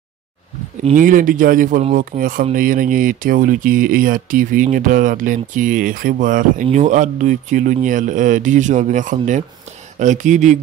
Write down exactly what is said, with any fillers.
ñu ngi leen di jaajëfal mbokk nga xam ne yéen a ñuy teewlu ci IYAT T V ñu dalalaat leen ci xibaar ñu àddu ci lu ñeel décision bi nga xam ne kii di